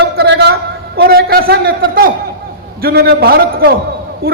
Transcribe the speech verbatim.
करेगा और एक ऐसा नेतृत्व जिन्होंने भारत को